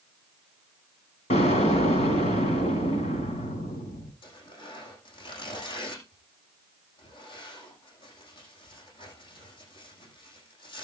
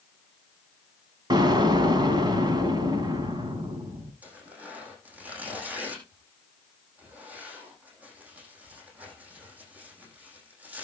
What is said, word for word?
(no speech)